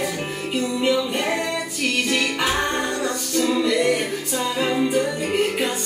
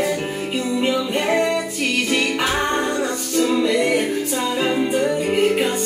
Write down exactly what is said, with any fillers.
유명해지지 않았음에 사람들이